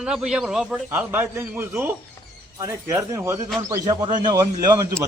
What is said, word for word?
ના પૈસા ભરવા પડે હાલ બાઈક લઈને હું છું અને ઘેર જઈને હોદી તમને પૈસા પટાવીને લેવા માંડું